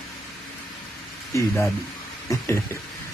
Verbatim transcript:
idadi